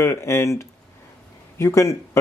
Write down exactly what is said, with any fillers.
and you can